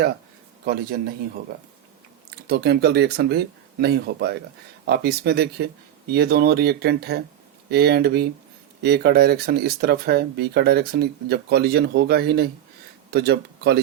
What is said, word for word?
Collision नहीं होगा, तो केमिकल रिएक्शन भी नहीं हो पाएगा। आप इसमें देखिए, ये दोनों रिएक्टेंट है ए एंड बी, ए का डायरेक्शन इस तरफ है, बी का डायरेक्शन, जब कॉलिजन होगा ही नहीं, तो जब कॉलिजन